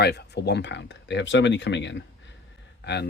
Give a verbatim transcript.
five for one pound. They have so many coming in, and